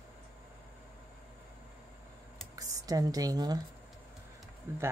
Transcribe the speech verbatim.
extending that.